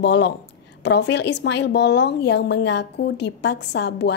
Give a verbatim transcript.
bolong. Profil Ismail Bolong yang mengaku dipaksa buat